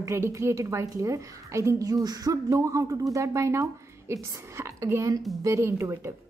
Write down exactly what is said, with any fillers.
already created white layer. I think you should know how to do that by now. It's again very intuitive.